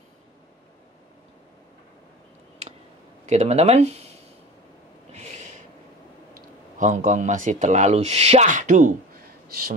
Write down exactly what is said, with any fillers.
Oke teman-teman, Hong Kong masih terlalu syahdu.